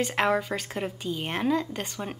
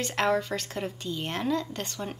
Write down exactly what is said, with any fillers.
Here's our first coat of Deanne. This one